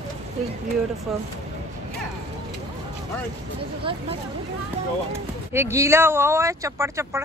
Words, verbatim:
It's beautiful. ये गीला हुआ हुआ है, चप्पड़ चप्पड़